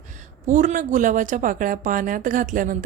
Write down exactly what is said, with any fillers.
पूर्ण गुलाबाच्या पाकळ्या पाण्यात घातल्यानंतर